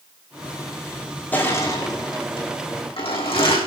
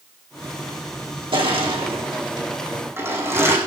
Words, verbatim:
(no speech)